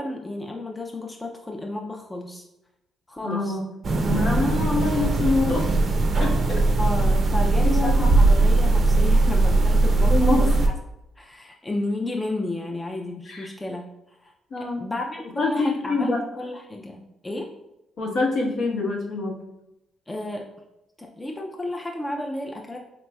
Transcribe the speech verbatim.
يعني قبل ما اتجوز ما كنتش بدخل المطبخ خالص خالص. اه انا عمري نفس الموضوع. اه فجالي صدمة حضارية نفسية لما دخلت المطبخ، بس حاسة ان يجي مني يعني عادي مش مشكلة. اه بعمل كل وصلتي حاجة، لفين عملت بقى؟ كل حاجة. ايه؟ وصلتي لفين دلوقتي في المطبخ؟ آه تقريبا كل حاجة ما عدا اللي هي الأكلات